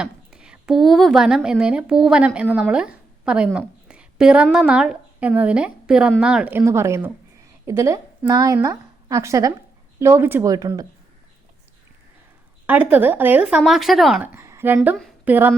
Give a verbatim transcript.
പൂവ് വനം എന്നതിന് പൂവനം എന്ന് നമ്മൾ പറയുന്നു. പിറന്ന നാൾ എന്നതിന് പിറന്നാൾ എന്ന് പറയുന്നു. ഇതിൽ ന എന്ന അക്ഷരം ലോപിച്ചു പോയിട്ടുണ്ട്. അടുത്തത്, അതായത് സമാക്ഷരമാണ്, രണ്ടും പിറന്ന